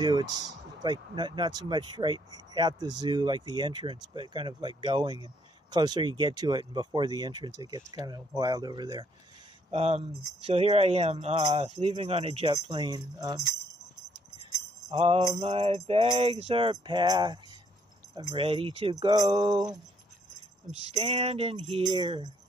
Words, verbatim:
It's like not, not so much right at the zoo like the entrance, but kind of like going, and closer you get to it and before the entrance it gets kind of wild over there. Um, so here I am uh, leaving on a jet plane. Um, all my bags are packed, I'm ready to go. I'm standing here